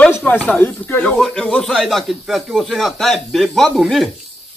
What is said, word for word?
Hoje tu vai sair, porque eu... Eu vou, eu vou sair daqui de perto, que você já tá é bêbado. Vai dormir?